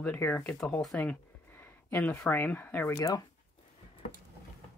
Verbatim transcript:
bit here, get the whole thing in the frame. There we go.